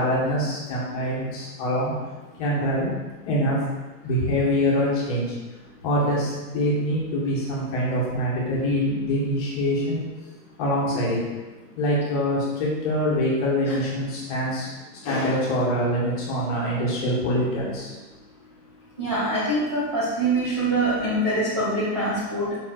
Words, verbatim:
Awareness campaigns alone can drive enough behavioral change, or does there need to be some kind of mandatory legislation alongside it, like uh, stricter vehicle emission stands, standards or uh, limits on uh, industrial pollutants? Yeah, I think uh, firstly we should uh, encourage public transport